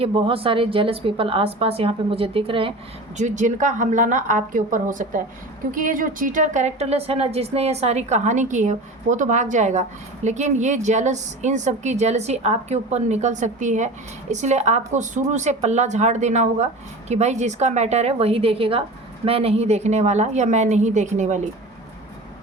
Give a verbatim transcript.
ये बहुत सारे जेलस पीपल आसपास यहाँ पे मुझे दिख रहे हैं जो जिनका हमला ना आपके ऊपर हो सकता है, क्योंकि ये जो चीटर कैरेक्टरलेस है ना, जिसने ये सारी कहानी की है वो तो भाग जाएगा, लेकिन ये जेलस, इन सब की जेलसी आपके ऊपर निकल सकती है। इसलिए आपको शुरू से पल्ला झाड़ देना होगा कि भाई जिसका मैटर है वही देखेगा, मैं नहीं देखने वाला या मैं नहीं देखने वाली।